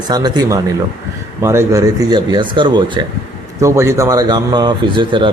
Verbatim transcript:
પૈસા નથી માની લો, મારે ઘરેથી જ અભ્યાસ કરવો છે, તો પછી તમારા ગામમાં ફિઝિયોથેરાપી